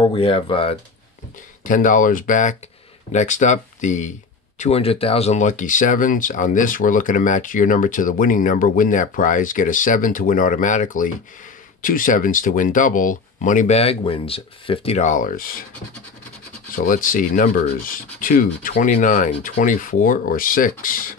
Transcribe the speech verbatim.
We have uh, ten dollars back. Next up, the two hundred thousand Lucky Sevens. On this, we're looking to match your number to the winning number, win that prize, get a seven to win automatically, two sevens to win double. Money bag wins fifty dollars. So let's see, numbers two, twenty-nine, twenty-four, or six.